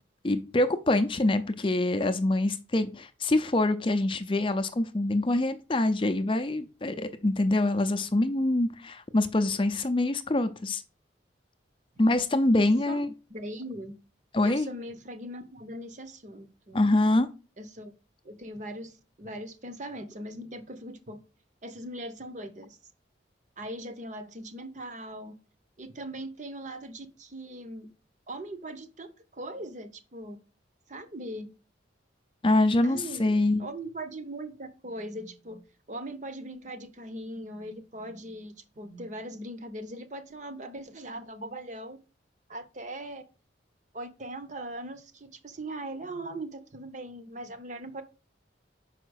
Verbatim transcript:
E preocupante, né? Porque as mães têm, se for o que a gente vê, elas confundem com a realidade. Aí vai, é, entendeu? Elas assumem um- umas posições que são meio escrotas. Mas Eu também sou é. meio, eu sou Oi? meio fragmentada nesse assunto. Aham. Eu sou, eu tenho vários, vários pensamentos, ao mesmo tempo que eu fico tipo, essas mulheres são doidas. Aí já tem o lado sentimental, e também tem o lado de que homem pode tanta coisa, tipo, sabe? Ah, já não Ai, sei. homem pode muita coisa, tipo, o homem pode brincar de carrinho, ele pode, tipo, ter várias brincadeiras, ele pode ser uma abestalhada, um bobalhão, até oitenta anos, que, tipo assim, ah, ele é homem, tá tudo bem, mas a mulher não pode.